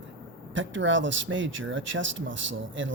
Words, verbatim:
pectoralis major, a chest muscle, and